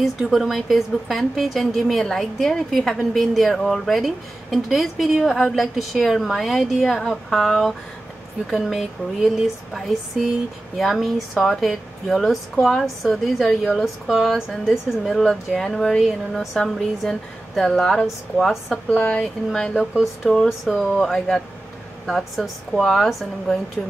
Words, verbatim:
Please do go to my Facebook fan page and give me a like there if you haven't been there already. In today's video, I would like to share my idea of how you can make really spicy, yummy, sauteed yellow squash. So these are yellow squash, and this is middle of January, and you know, some reason there are a lot of squash supply in my local store, so I got lots of squash and I'm going to